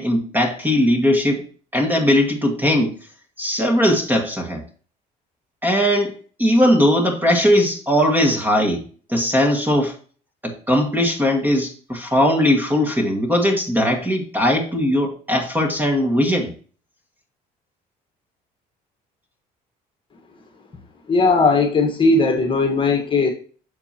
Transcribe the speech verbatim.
empathy, leadership, and the ability to think several steps ahead. And even though the pressure is always high, the sense of accomplishment is profoundly fulfilling because it's directly tied to your efforts and vision. Yeah, I can see that, you know, in my case.